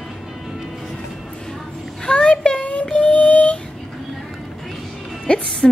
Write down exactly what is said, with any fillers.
Hi, baby. It's